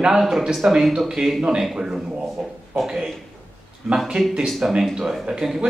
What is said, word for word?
un altro testamento che non è quello nuovo. Ok, ma che testamento è? Perché anche questo